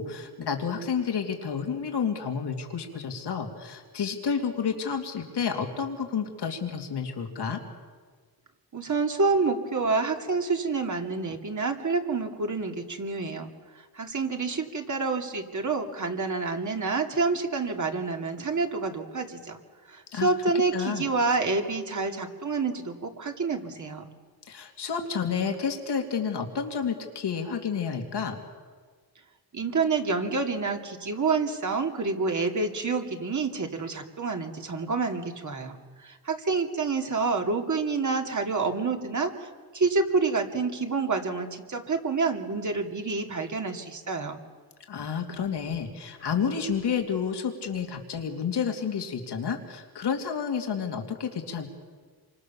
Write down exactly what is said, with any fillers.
나도 학생들에게 더 흥미로운 경험을 주고 싶어졌어. 디지털 도구를 처음 쓸 때 어떤 부분부터 신경 쓰면 좋을까? 우선 수업 목표와 학생 수준에 맞는 앱이나 플랫폼을 고르는 게 중요해요. 학생들이 쉽게 따라올 수 있도록 간단한 안내나 체험 시간을 마련하면 참여도가 높아지죠. 아, 수업 전에 그렇겠다. 기기와 앱이 잘 작동하는지도 꼭 확인해 보세요. 수업 전에 테스트할 때는 어떤 점을 특히 확인해야 할까? 인터넷 연결이나 기기 호환성, 그리고 앱의 주요 기능이 제대로 작동하는지 점검하는 게 좋아요. 학생 입장에서 로그인이나 자료 업로드나 퀴즈 풀이 같은 기본 과정을 직접 해보면 문제를 미리 발견할 수 있어요. 아, 그러네. 아무리 준비해도 수업 중에 갑자기 문제가 생길 수 있잖아? 그런 상황에서는 어떻게 대처하면